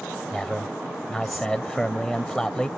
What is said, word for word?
"Never," I said, firmly and flatly.